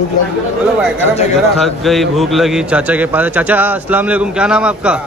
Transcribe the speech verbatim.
थक गई, भूख लगी, चाचा के पास। चाचा अस्सलाम वालेकुम, क्या नाम है आपका?